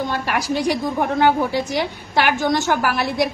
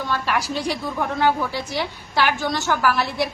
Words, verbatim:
তোমার কাশ্মীরে যে দুর্ঘটনা ঘটেছে তার জন্য সব বাঙালিদের